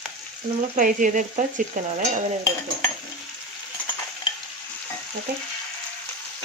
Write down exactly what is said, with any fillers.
നമ്മൾ ഫ്രൈ ചെയ്തെടുത്ത ചിക്കനാണ് അതിനെ ഇട്ട് ഓക്കെ.